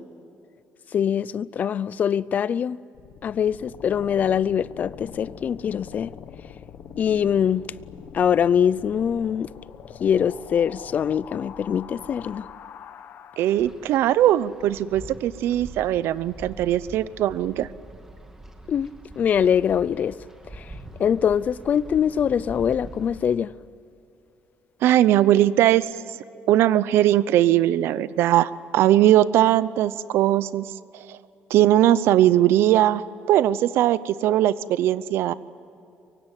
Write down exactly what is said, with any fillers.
Sí, es un trabajo solitario a veces, pero me da la libertad de ser quien quiero ser. Y mm, ahora mismo quiero ser su amiga, ¿me permite serlo? Eh, claro, por supuesto que sí, Isabela, me encantaría ser tu amiga. Mm, Me alegra oír eso. Entonces, cuénteme sobre su abuela, ¿cómo es ella? Ay, mi abuelita es una mujer increíble, la verdad. Ha vivido tantas cosas, tiene una sabiduría. Bueno, usted sabe que solo la experiencia